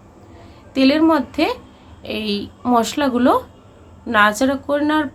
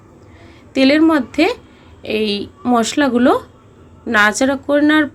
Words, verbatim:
তেলের মধ্যে এই মশলাগুলো নাড়াচাড়া করে নেওয়ার